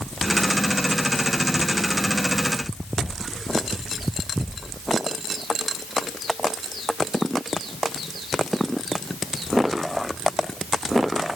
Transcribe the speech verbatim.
(no speech)